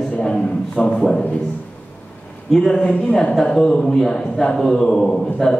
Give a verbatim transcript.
Eran, son fuertes. Y en Argentina está todo muy, está todo, está